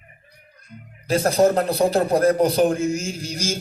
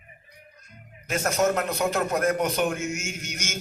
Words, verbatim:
De esa forma nosotros podemos sobrevivir, vivir